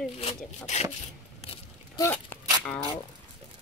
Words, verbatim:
Read it properly. Put out